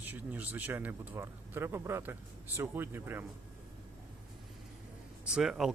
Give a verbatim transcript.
ніж звичайний будвар. Треба брати сьогодні прямо. Це алкоголь.